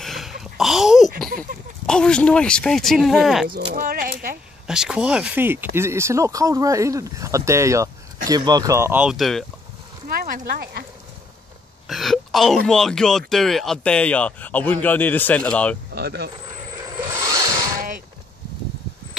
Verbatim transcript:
Oh! I was not expecting that. Well, there you go. That's quite thick. Is it, it's a lot colder out here. I dare you. Give my car. I'll do it. My one's lighter. Oh my God, do it. I dare you. I wouldn't go near the centre though. I don't.